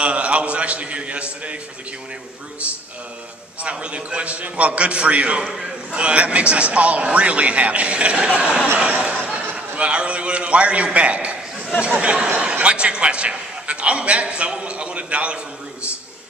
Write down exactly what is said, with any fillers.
Uh, I was actually here yesterday for the Q and A with Bruce. Uh, it's not really a question. Well, good for you. But that makes us all really happy. But I really want to know. Why are you back? What's your question? I'm back because I want, I want a dollar from Bruce.